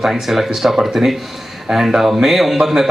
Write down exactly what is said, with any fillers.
Thanks ಹೇಳಕ್ಕೆ ಇಷ್ಟಪಡ್ತೀನಿ. And May ಒಂಬತ್ತನೇ